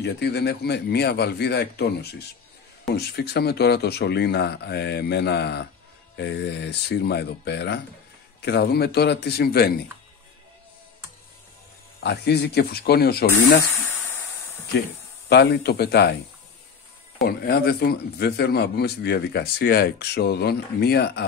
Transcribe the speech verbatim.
γιατί δεν έχουμε μία βαλβίδα εκτόνωσης. Σφίξαμε τώρα το σωλήνα ε, με ένα ε, σύρμα εδώ πέρα και θα δούμε τώρα τι συμβαίνει. Αρχίζει και φουσκώνει ο σωλήνας και πάλι το πετάει. Λοιπόν, εάν δεν θέλουμε να μπούμε στη διαδικασία εξόδων, μία